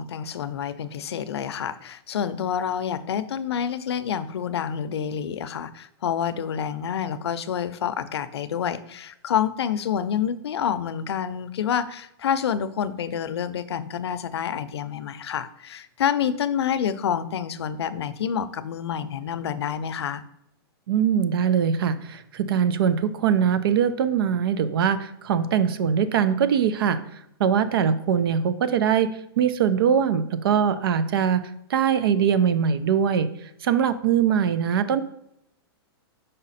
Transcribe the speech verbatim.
แต่งสวนไว้เป็นพิเศษเลยค่ะส่วนตัวเราอยากได้ต้นไม้เล็กๆอย่างพลูด่างหรือเดลี่อะค่ะเพราะว่าดูแลง่ายแล้วก็ช่วยฟอกอากาศได้ด้วยของแต่งสวนยังนึกไม่ออกเหมือนกันคิดว่าถ้าชวนทุกคนไปเดินเลือกด้วยกันก็น่าจะได้ไอเดียใหม่ๆค่ะถ้ามีต้นไม้หรือของแต่งสวนแบบไหนที่เหมาะกับมือใหม่แนะนำเราได้ไหมคะอืมได้เลยค่ะคือการชวนทุกคนนะไปเลือกต้นไม้หรือว่าของแต่งสวนด้วยกันก็ดีค่ะเพราะว่าแต่ละคนเนี่ยเขาก็จะได้มีส่วนร่วมแล้วก็อาจจะได้ไอเดียใหม่ๆด้วยสำหรับมือใหม่นะต้น